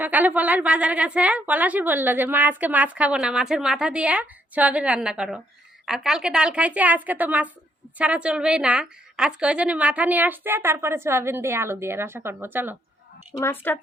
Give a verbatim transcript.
সকালে পলাশ বাজার গেছে, পলাশই বললো যে মা আজকে মাছ খাবো না, মাছের মাথা দিয়ে সয়াবিন রান্না করো। আর কালকে ডাল খাইছে, আজকে তো মাছ ছাড়া চলবেই না, আজকে ওই জন্য মাথা নিয়ে আসছে, তারপরে সয়াবিন দিয়ে আলু দিয়ে রান্না করবো। চলো মাছটা